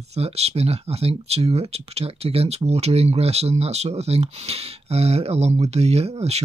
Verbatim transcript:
uh, spinner, I think, to uh, to protect against water ingress and that sort of thing, uh, along with the uh,